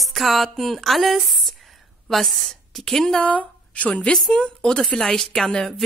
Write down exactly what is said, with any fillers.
Postkarten, alles, was die Kinder schon wissen oder vielleicht gerne